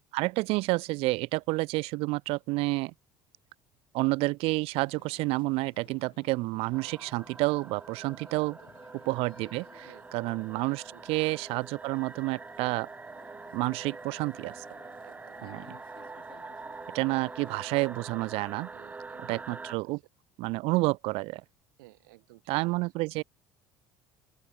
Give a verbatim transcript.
আরেকটা জিনিস আছে যে এটা করলে যে শুধুমাত্র আপনি অন্যদেরকেই সাহায্য করছেন এমন না। এটা কিন্তু আপনাকে মানসিক শান্তিটাও বা প্রশান্তিটাও উপহার দিবে। কারণ মানুষকে সাহায্য করার মাধ্যমে একটা মানসিক প্রশান্তি আছে। মানে এটা না আরকি ভাষায় বোঝানো যায় না। এটা একমাত্র উপ মানে অনুভব করা যায়। হ্যাঁ, একদম তা ঠিক আমি মনে বলেছেন। করি যে